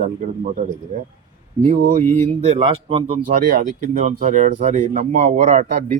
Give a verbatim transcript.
ಅಲ್ಗಡದ್ ಮಾತಾಡಿದ್ರೆ ನೀವು ಈ ಹಿಂದೆ ಲಾಸ್ಟ್ ಮಂತ್ ಒಂದ್ಸಾರಿ ಅದಕ್ಕಿಂತ ಒಂದ್ಸಾರಿ ಎರಡು ಸಾರಿ ನಮ್ಮ ಹೋರಾಟ ಡಿ